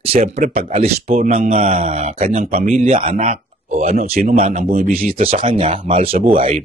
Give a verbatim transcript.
siyempre pag alis po ng uh, kanyang pamilya, anak, o ano, sino man ang bumibisita sa kanya, mahal sa buhay,